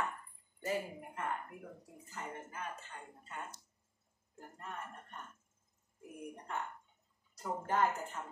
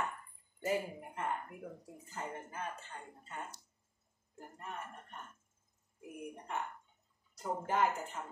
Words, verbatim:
เล่นนะคะนี่ดนตรีไทยระนาดไทยนะคะระนาดนะคะดีนะคะชมได้จะทำ